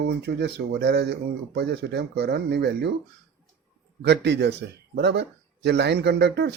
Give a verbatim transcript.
ઊંચું જશું વધારે ઉપર જશું તેમ કરંટની વેલ્યુ ઘટી જશે. બરાબર. જે લાઇન કંડક્ટર